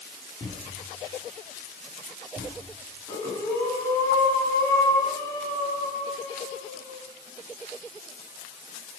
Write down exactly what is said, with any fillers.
(no speech)